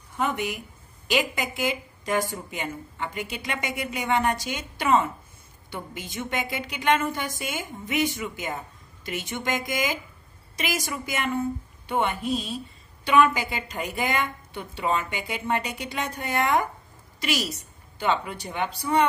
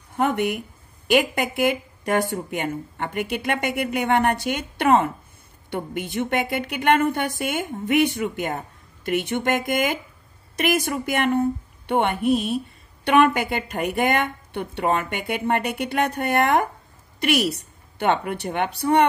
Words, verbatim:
હવે એક પેકેટ દસ રૂપિયાનું, આપણે કેટલા પેકેટ લેવાના છે? ત્રણ. તો બીજું પેકેટ કેટલાનું થશે? વીસ રૂપિયા. ત્રીજું પેકેટ ત્રીસ રૂપિયાનું. તો અહીં ત્રણ પેકેટ થઈ ગયા. તો ત્રણ પેકેટ માટે કેટલા થયા? ત્રીસ. તો આપણો જવાબ શું આવશે?